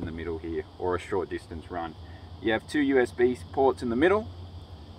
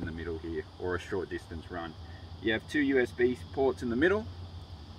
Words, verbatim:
in the middle here, or a short distance run. You have two U S B ports in the middle,